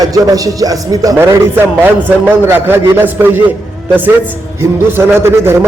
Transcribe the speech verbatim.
राज्य भाषेची अस्मिता, मराठीचा मान सन्मान राखला गेलाच पाहिजे. तसेच हिंदू सनातनी धर्म